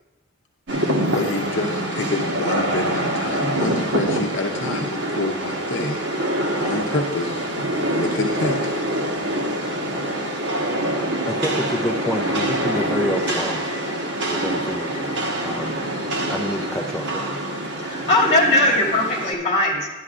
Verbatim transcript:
I just take it one bit at a time, one spreadsheet at a time, for my thing, on purpose, with intent. I think it's a good point because this can be very overwhelming. Um, I didn't mean to cut you off. Oh, no, no, you're perfectly fine.